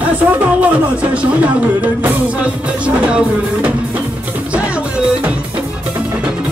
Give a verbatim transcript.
ẹ̀sọ́ tó wọ̀ lọ ṣe ṣọ́yà wèrè ni ó ṣọ́yà wèrè ni.